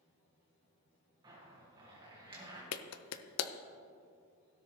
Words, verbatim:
(no speech)